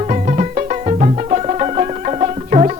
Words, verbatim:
(no speech)